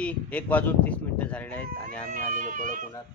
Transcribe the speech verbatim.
एक वाजून तीस मिनिटं झालेले आहेत आणि आम्ही आलेलो कडक उन्हात.